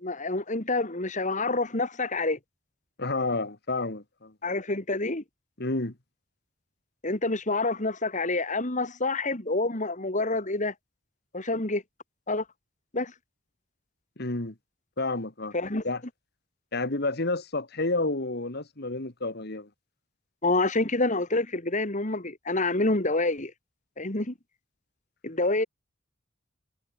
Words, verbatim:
ما انت مش معرف نفسك عليه. اه فاهمك فاهم. عارف انت دي؟ امم انت مش معرف نفسك عليه، اما الصاحب هو م- مجرد ايه ده، حسام جه خلاص بس. امم فاهمك اه. فاهم؟ يعني يعني بيبقى في ناس سطحية وناس ما بينك قريبة. ما هو عشان كده انا قلت لك في البدايه ان هم بي... انا عاملهم دوائر، فاهمني؟ الدوائر